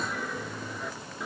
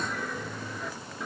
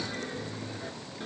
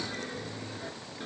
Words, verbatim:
(no speech)